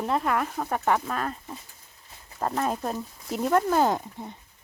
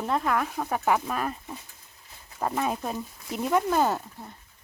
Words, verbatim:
นะคะเขาก็ตัดมาตัดมาให้เพิ่นกินที่วัดเมื่อ